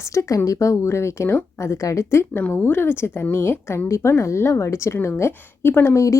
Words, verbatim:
First கண்டிப்பாக ஊற வைக்கணும். அதுக்கு அடுத்து நம்ம ஊற வச்ச தண்ணியை கண்டிப்பாக நல்லா வடிச்சிடணுங்க. இப்போ நம்ம இடி